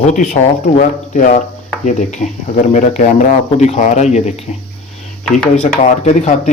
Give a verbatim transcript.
बहुत ही सॉफ्ट हुआ तैयार। ये देखें, अगर मेरा कैमरा आपको दिखा रहा है, ये देखें, ठीक है। इसे काट के दिखाते हैं।